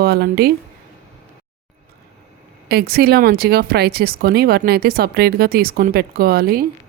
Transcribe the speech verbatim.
చేసుకోవాలండి. ఎగ్స్ ఇలా మంచిగా ఫ్రై చేసుకొని వాటిని అయితే సపరేట్గా తీసుకొని పెట్టుకోవాలి.